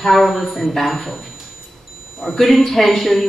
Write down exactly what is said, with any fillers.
powerless and baffled. Our good intentions